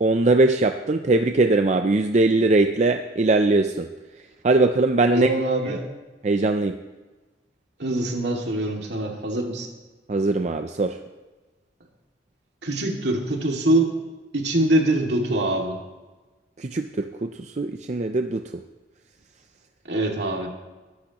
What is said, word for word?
onda beş yaptın. Tebrik ederim abi. yüzde elli rate'le ilerliyorsun. Hadi bakalım ben O de ne zaman abi heyecanlıyım. hızlısından soruyorum sana. Hazır mısın? Hazırım abi, sor. Küçüktür kutusu, içindedir dutu abi. Küçüktür kutusu, içindedir dutu. Evet abi.